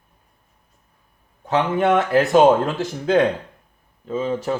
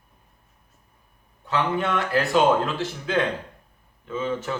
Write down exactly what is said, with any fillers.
광야에서 이런 뜻인데 제가